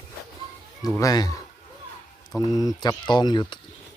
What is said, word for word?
ดูแลต้องจับตองอยู่